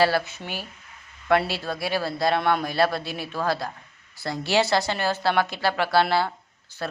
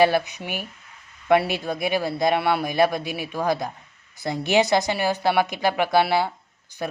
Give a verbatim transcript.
લક્ષ્મી પંડિત વગેરે બંધારણમાં મહિલા પ્રતિનિધિત્વ હતા. સંઘીય શાસન વ્યવસ્થામાં કેટલા પ્રકારના